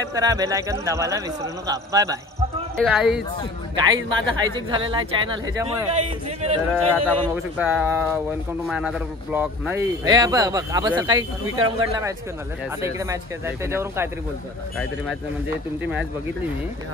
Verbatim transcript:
करा, bell icon दाबायला विसरू नका. Bye bye guys. गाईज माझा हायजेक झालेला आहे चॅनल ह्याच्यामुळे. तर आता आपण बघू शकता welcome to my another blog. नाही हे बघ बघ आपण सकाळी विक्रमगडला मॅच खेळून आलो, आता इकडे मॅच खेळताय, त्याच्यावरून काहीतरी बोलतो. काहीतरी मॅच म्हणजे तुमची मॅच बघितली मी.